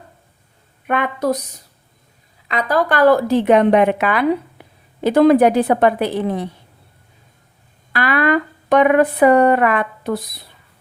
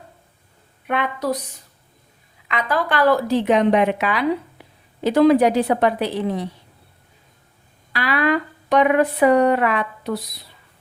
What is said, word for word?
ratus. Atau kalau digambarkan itu menjadi seperti ini. A per seratus.